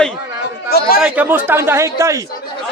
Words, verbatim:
Tay, kamusta ang dahig, Tay?